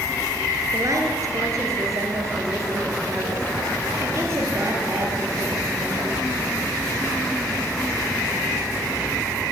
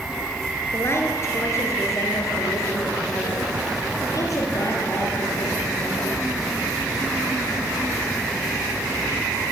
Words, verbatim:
The light of torches resembles the wisdom of heaven. It gives a dark light.